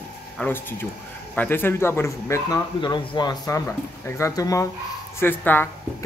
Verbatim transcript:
alors studio. Partagez cette vidéo, abonnez-vous. Maintenant, nous allons voir ensemble exactement ces stars.